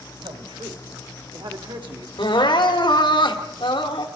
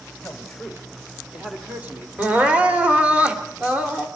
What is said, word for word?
Tell the truth. It had occurred to me.